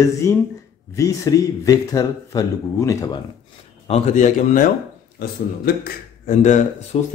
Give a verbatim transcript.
እዚህም v three ቬክተር ፈልጉ ነው የተባለው አሁን ከጥያቄው ምናየው እሱ ነው ልክ እንደ ሶስት